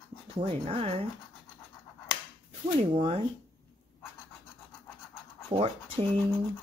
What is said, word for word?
twenty-nine, twenty-one, fourteen,